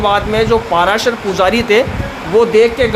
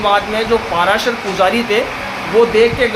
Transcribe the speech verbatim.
बाद में जो पाराशर पुजारी थे वो देख के